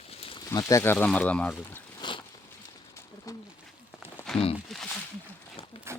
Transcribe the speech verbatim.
ಮತ್ತೆ ಯಾಕೆ ಅರ್ಧ ಮರ್ಧ ಮಾಡೋದು? ಹ್ಞೂ